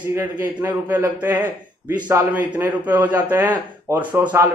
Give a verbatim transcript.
cigarette के इतने रुपए लगते हैं, बीस साल में इतने रुपए हो जाते हैं और सौ साल